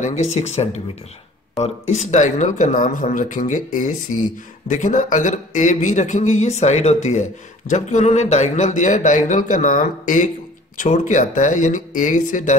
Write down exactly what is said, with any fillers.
लेंगे six centimetre और इस डायगोनल का नाम हम रखेंगे ए सी। देखिए ना, अगर ए बी रखेंगे ये साइड होती है, जबकि उन्होंने डायगोनल दिया है, डायगोनल का नाम एक छोड़ के आता है, यानी ए से